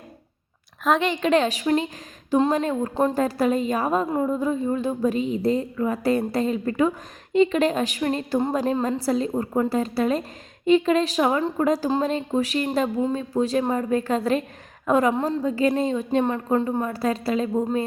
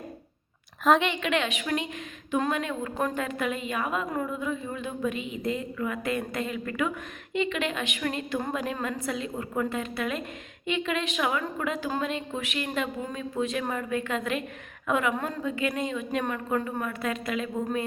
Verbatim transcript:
ಹಾಗೆ ಈ ಕಡೆ ಅಶ್ವಿನಿ ತುಂಬಾ ಉರ್ಕೊಳ್ತಾ ಇರ್ತಾಳೆ. ಯಾವಾಗ ನೋಡಿದ್ರು ಇವಳ್ದು ಬರೀ ಇದೇ ರಾತೆ ಅಂತ ಹೇಳಿಬಿಟ್ಟು ಈ ಕಡೆ ಅಶ್ವಿನಿ ತುಂಬಾ ಮನಸ್ಸಲ್ಲಿ ಉರ್ಕೊಳ್ತಾ ಇರ್ತಾಳೆ. ಈ ಕಡೆ ಶ್ರವಣ್ ಕೂಡ ತುಂಬಾ ಖುಷಿಯಿಂದ ಭೂಮಿ ಪೂಜೆ ಮಾಡಬೇಕಾದ್ರೆ ಅವ್ರ ಅಮ್ಮನ ಬಗ್ಗೆನೇ ಯೋಚನೆ ಮಾಡಿಕೊಂಡು ಮಾಡ್ತಾ ಇರ್ತಾಳೆ ಭೂಮಿ.